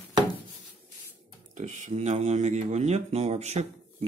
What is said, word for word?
То есть у меня в номере его нет, но вообще